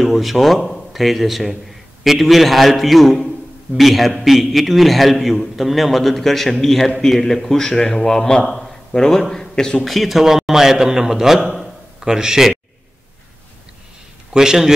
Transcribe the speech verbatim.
ઓછો થઈ જશે. It will help you B happy. It will help you તમને મદદ કરશે. બી હેપી એટલે ખુશ રહેવામાં, બરોબર, કે સુખી થવામાં એ તમને મદદ કરશે. ક્વેશ્ચન